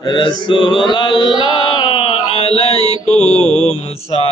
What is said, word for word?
রাসূলুল্লাহ আলাইকুম সালাম।